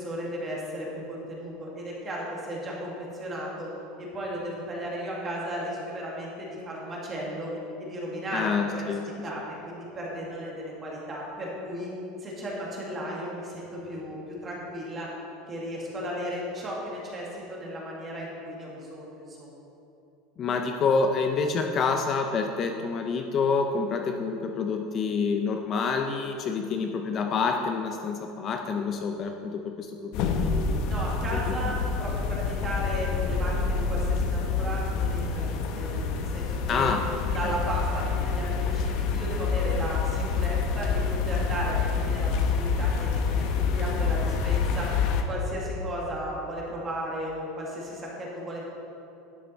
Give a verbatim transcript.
deve essere più contenuto, ed è chiaro che se è già confezionato e poi lo devo tagliare io a casa, rischio veramente di fare un macello e di rovinare Eh, poi sì. risultati, quindi perdendone delle qualità. Per cui se c'è il macellaio mi sento più, più tranquilla che riesco ad avere ciò che necessito nella maniera in cui ne ho bisogno, insomma. Ma dico, e invece a casa per te e tuo marito comprate comunque prodotti normali, ce li tieni proprio da parte in una stanza a parte, non lo so, per appunto per questo problema. No, a casa proprio per evitare problematiche di qualsiasi natura non entro in questione, nel senso che Ah, dalla pasta che viene dalla cucina io devo avere la sicurezza di poter dare a chi la possibilità che studiando la dispensa qualsiasi cosa vuole provare o qualsiasi sacchetto vuole